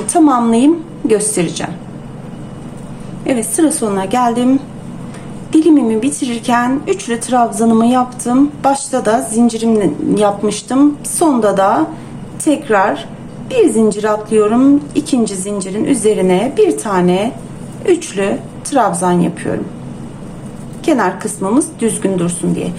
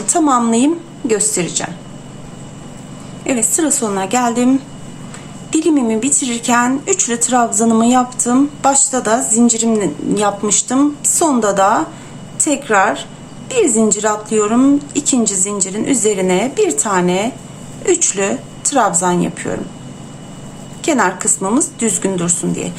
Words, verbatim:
tamamlayayım, göstereceğim. Evet, sıra sonuna geldim. Dilimimi bitirirken üçlü trabzanımı yaptım. Başta da zincirimle yapmıştım. Sonda da tekrar bir zincir atlıyorum. İkinci zincirin üzerine bir tane üçlü trabzan yapıyorum. Kenar kısmımız düzgün dursun diye.